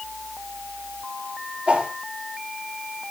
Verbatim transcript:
(no speech)